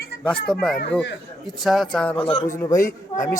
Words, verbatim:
वास्तवमा हाम्रो इच्छा चाहनालाई बुझ्नुभई हामी